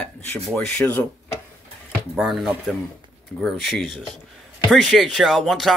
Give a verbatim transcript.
It's your boy Shizzle, burning up them grilled cheeses. Appreciate y'all. One time.